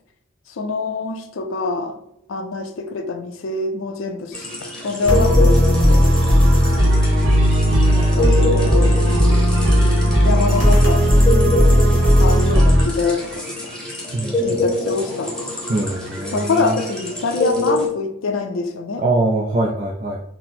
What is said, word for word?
その人が案内してくれた店も全部とんでもなく山の中に感情的でめちゃくちゃ美味しかった。うん。まあ、ただ私イタリアンマーク行ってないんですよね。ああ、はいはいはい。